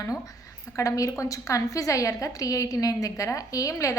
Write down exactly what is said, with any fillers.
అక్కడ మీరు కొంచెం కన్ఫ్యూజ్ అయ్యారుగా త్రీ ఎయిటీ నైన్ దగ్గర. ఏం లేదు,